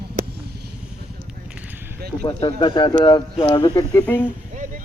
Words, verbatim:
खूपच संघाच्या wicket keeping